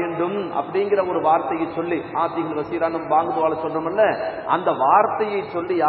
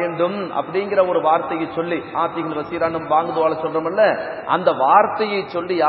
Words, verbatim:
வேண்டும் அப்படிங்கிற ஒரு வார்த்தையை சொல்லி ஆத்திகள் வசீரா நம்ம வாங்குதுவால சொல்றோம்ல, அந்த வார்த்தையை சொல்லி